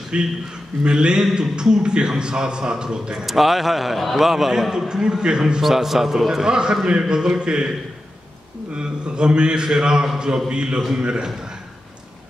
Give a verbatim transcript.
मिलें तो टूट के हम साथ साथ रोते हैं। हाय हाय हाय, वाह वाह वाह। तो टूट के हम साथ साथ रोते हैं। आखिर में गजल के गमे फिराक जो अभी लहू में रहता है।